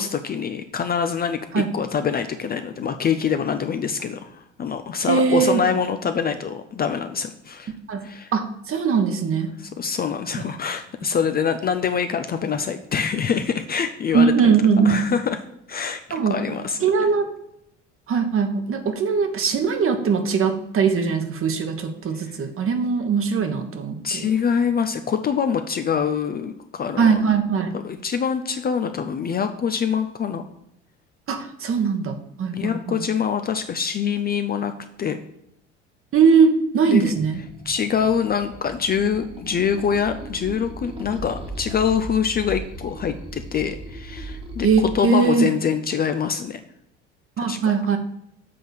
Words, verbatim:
つ時に必ず何かはい。いっこは食べないといけないので、まあケーキでも何でもいいんですけど、あの、へさ、お供ええ。物を食べないとダメなんですよ。あ、あ、そうなんですね。そう、そうなんですよ。それでな、何でもいいから食べなさいって言われうんうんたりとか うん。多結構あり分、ますね。沖縄の、はいはいはい。だ沖縄のやっぱ島によっても違ったりするじゃないですか、風習がちょっとずつ。あれも面白いなと思って。違いますね。言葉も違うから、はいはいはい。多分一番違うのは多分宮古島かな。あ、そうなんだ。はいは宮古いは島は確かシーミーもなくて、い。うん、ないんで、ですね。違うなんかじゅう、じゅうごやじゅうろくなんか違う風習がいっこ入ってて、で、言葉も全ええ然違いますね。あ、確か。はいはい。